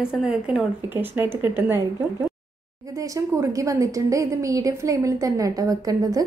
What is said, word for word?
ദിവസം നിങ്ങൾക്ക് നോട്ടിഫിക്കേഷനായിട്ട് കിട്ടുന്നതായിരിക്കും. ഏകദേശം കുറുകി വന്നിട്ടുണ്ട്. ഇത് മീഡിയം ഫ്ലെയിമിൽ തന്നെ കേട്ടോ വെക്കേണ്ടത്.